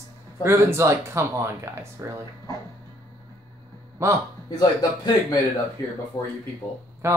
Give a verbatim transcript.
Ruben's like, come on, guys, really? Mom. He's like, the pig made it up here before you people. Come